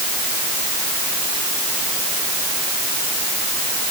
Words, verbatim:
(no speech)